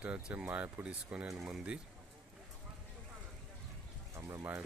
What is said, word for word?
এটা হচ্ছে মায়াপুর ইস্কনের মন্দির। আমরা মায়াপুর